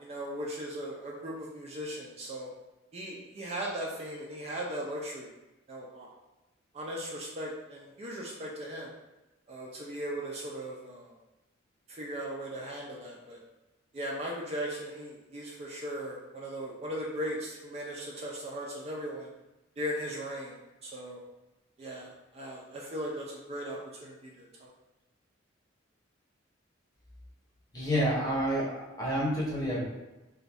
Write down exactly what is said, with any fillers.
you know, which is a, a group of musicians. So he he had that fame and he had that luxury. You know, honest respect and huge respect to him uh, to be able to sort of um, figure out a way to handle that. But yeah, Michael Jackson, he, he's for sure one of the one of the greats who managed to touch the hearts of everyone during his reign. So yeah, uh, I feel like that's a great opportunity to talk. Yeah, I I am totally agree.